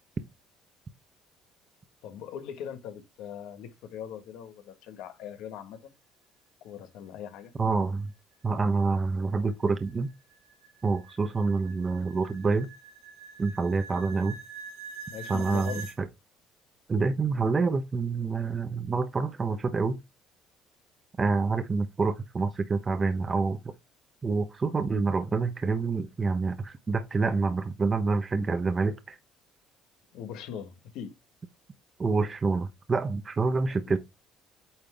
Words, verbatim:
طب قول لي كده، انت بت... ليك في الرياضه كده، ولا بتشجع اي رياضه عامه؟ كوره، سله، اي حاجه؟ اه انا بحب الكوره جدا، وخصوصا ال- الاوروبيه المحليه تعبانه قوي. ماليش في المحليه فانا خالص. بشجع لقيت المحليه بس م- ما بتفرجش على ماتشات قوي. آه عارف ان الكوره كانت في مصر كده تعبانه، او وخصوصا ان ربنا كرمني يعني. ده ابتلاء من ربنا ان انا بشجع الزمالك وبرشلونه اكيد. وبرشلونه. لا برشلونه ده مش ابتلاء.